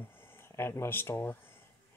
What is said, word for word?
at my store.